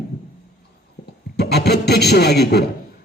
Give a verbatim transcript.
ಅಪ್ರತ್ಯಕ್ಷವಾಗಿ ಕೂಡ